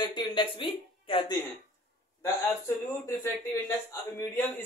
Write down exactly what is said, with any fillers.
Refractive index भी कहते हैं। The absolute refractive index of medium